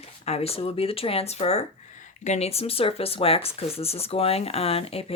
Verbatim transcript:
obviously will be the transfer. You're going to need some surface wax because this is going on a